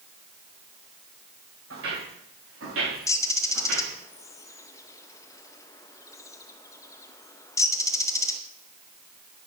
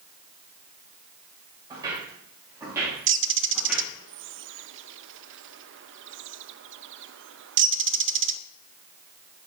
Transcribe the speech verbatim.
(no speech)